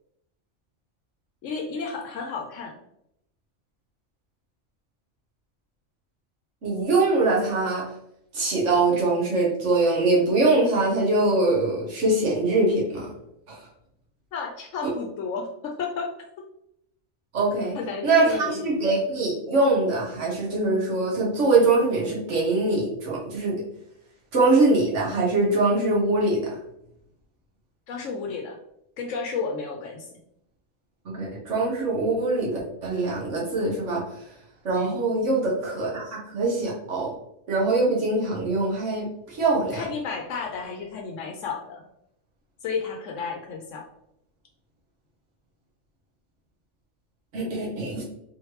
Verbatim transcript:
因为因为很很好看。你用了它起到装饰作用，你不用它，它就是闲置品嘛。差差不多。OK，那它是给你用的，还是就是说它作为装饰品是给你装，就是装饰你的，还是装饰屋里的装饰屋里的，跟装饰我没有关系。？OK，装饰屋里的呃两个字是吧？然对，后用的可大可小，然后又不经常用，还漂亮。看你买大的还是看你买小的，所以它可大也可小。